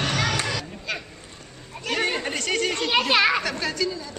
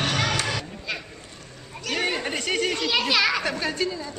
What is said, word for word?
Adik, sini, sini, sini. Tak bukan sini nak.